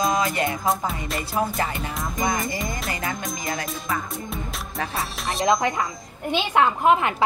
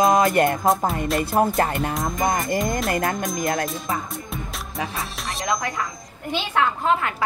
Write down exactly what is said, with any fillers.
ก็แย่เข้าไปในช่องจ่ายน้ำว่าเอ๊ะในนั้นมันมีอะไรหรือเปล่านะคะเดี๋ยวเราค่อยทำทีนี้สามข้อผ่านไป